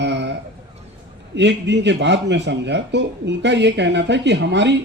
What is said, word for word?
एक दिन के बाद में समझा तो उनका ये कहना था कि हमारी